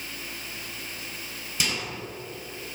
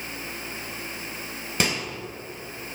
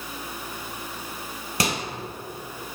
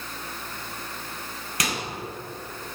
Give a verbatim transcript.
(no speech)